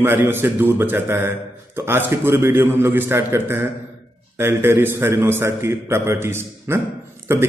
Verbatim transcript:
बीमारियों से दूर बचाता है। तो आज की पूरी वीडियो में हम लोग स्टार्ट करते हैं एल्टेरिस फेरिनोसा की प्रॉपर्टीज ना।